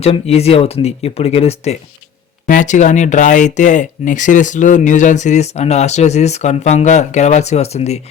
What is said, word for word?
కొంచెం ఈజీ అవుతుంది ఇప్పుడు గెలిస్తే. మ్యాచ్ కానీ డ్రా అయితే నెక్స్ట్ సిరీస్లో New Zealand series and Australia series కన్ఫామ్గా గెలవాల్సి వస్తుంది.